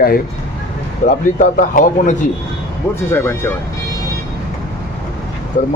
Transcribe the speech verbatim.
आहे. तर आपली तर आता हवा कोणाची? बोरसे साहेबांच्या. तर